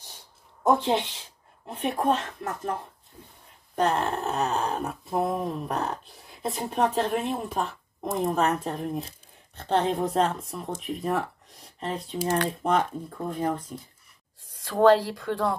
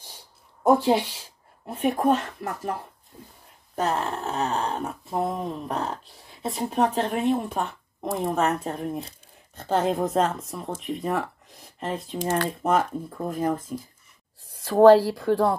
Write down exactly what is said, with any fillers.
Ok, on fait quoi maintenant? Bah, maintenant, on va... Est-ce qu'on peut intervenir ou pas? Oui, on va intervenir. Préparez vos armes. Sandro, tu viens. Alex, tu viens avec moi. Nico, viens aussi. Soyez prudents.